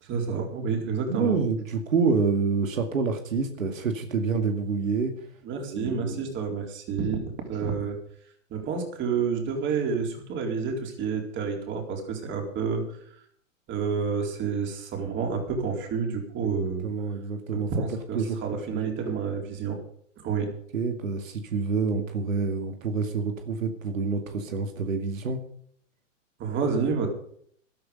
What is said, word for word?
C'est ça, oui, exactement. Ouais, du coup, euh, chapeau l'artiste, est-ce que tu t'es bien débrouillé? Merci, merci, je te remercie. Euh, je pense que je devrais surtout réviser tout ce qui est territoire parce que c'est un peu, euh, c'est, ça me rend un peu confus. Du coup, euh, Exactement, je exactement, ça pense porte que ce toujours sera la confusion. finalité de ma révision. Oui, Ok, bah, si tu veux, on pourrait, on pourrait se retrouver pour une autre séance de révision. vas-y, va-